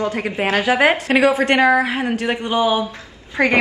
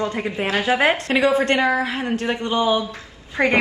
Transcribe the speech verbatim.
We'll take advantage of it. Gonna go for dinner and then do like a little pregame